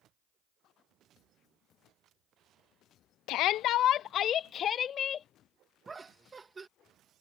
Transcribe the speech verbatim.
Ten dollars? Are you kidding me?